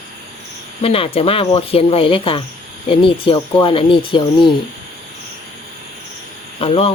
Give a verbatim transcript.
มันน่าจะมาบ่เขียนไว้เลยค่ะอันนี้เที่ยวก่อนอันนี้เที่ยวนี้เอาลอง